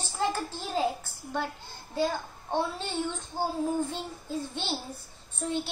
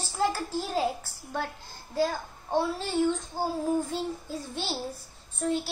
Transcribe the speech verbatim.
just like a T-Rex, but they're only used for moving his wings so he can